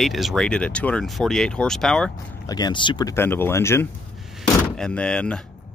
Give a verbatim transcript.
is rated at two hundred forty-eight horsepower. Again, super dependable engine. And then